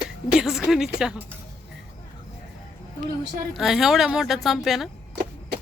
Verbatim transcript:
gas कोणी एवढ्या मोठ्या चंप्या ना